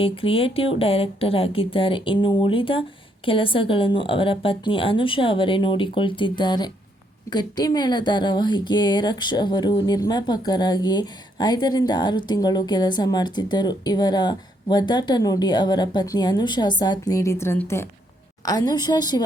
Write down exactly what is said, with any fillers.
Creative director ಆಗಿದ್ದಾರೆ. ಇನ್ನು ಉಳಿದ ಕೆಲಸಗಳನ್ನು ಅವರ ಪತ್ನಿ ಅನುಷಾ ಅವರೇ ನೋಡಿಕೊಳ್ತಿದ್ದಾರೆ. ಗಟ್ಟಿಮೇಳ ಧಾರಾವಾಹಿಗೆ ರಕ್ಷ್ ಅವರು ನಿರ್ಮಾಪಕರಾಗಿ ಐದರಿಂದ ಆರು ತಿಂಗಳು ಕೆಲಸ ಮಾಡ್ತಿದ್ದರು. ಇವರ ಒದ್ದಾಟ ನೋಡಿ ಅವರ ಪತ್ನಿ ಅನುಷಾ ಸಾಥ್ ನೀಡಿದ್ರಂತೆ. ಅನುಷಾ ಶಿವ